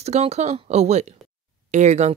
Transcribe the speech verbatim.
gonna come or what? Eric gonna